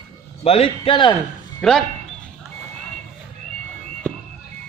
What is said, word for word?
Balik kanan. Gerak.